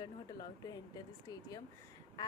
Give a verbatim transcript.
We're not allowed to enter the stadium.